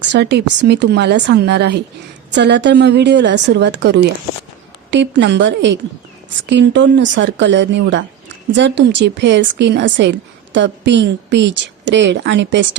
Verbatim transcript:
Extra tips मी तुम्हाला सांगणार आहे। चला तर मग व्हिडिओला सुरुवात करूया। टिप नंबर एक, स्किन टोन नुसार कलर निवडा। जर तुमची फेअर स्किन असेल तर पिंक, पीच, रेड आणि पेस्टल